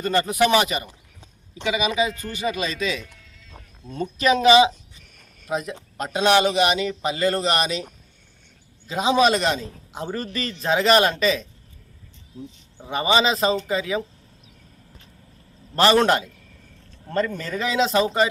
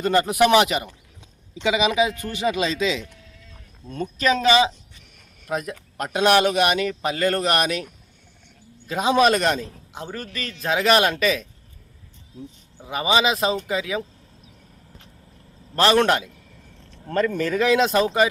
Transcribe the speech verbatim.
ఉన్నట్లు సమాచారం. ఇక్కడ కనుక చూసినట్లయితే ముఖ్యంగా ప్రజ పట్టణాలు కానీ పల్లెలు కానీ గ్రామాలు కానీ అభివృద్ధి జరగాలంటే రవాణా సౌకర్యం బాగుండాలి. మరి మెరుగైన సౌకర్యం